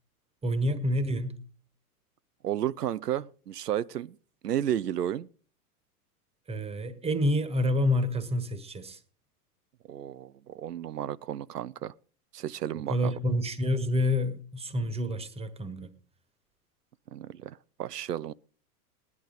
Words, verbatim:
Oynayak mı ne diyorsun? Olur kanka, müsaitim. Neyle ilgili oyun? Ee, en iyi araba markasını seçeceğiz. Oo, on numara konu kanka. O Seçelim kadar bakalım. konuşuyoruz ve sonuca ulaştırak kanka. Yani öyle. Başlayalım.